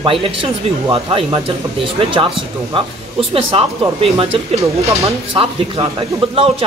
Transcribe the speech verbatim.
by elections भी हुआ था हिमाचल प्रदेश में चार सीटों का, उसमें साफ तौर पे हिमाचल के लोगों का मन साफ दिख रहा था कि बदलाव